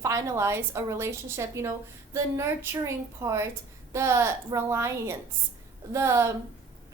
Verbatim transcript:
finalize a relationship, you know, the nurturing part, the reliance, the